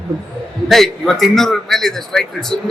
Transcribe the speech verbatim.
ಇವತ್ತು ಇನ್ನೂರ ಮೇಲೆ ಇದೆ ಸ್ಟ್ರೈಕ್ ರೇಟ್.